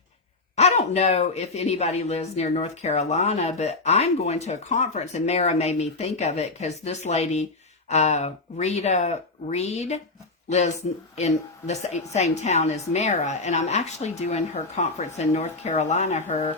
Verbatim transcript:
I don't know if anybody lives near North Carolina, but I'm going to a conference, and Mara made me think of it because this lady, uh, Rita Reed, lives in the same town as Mara, and I'm actually doing her conference in North Carolina, her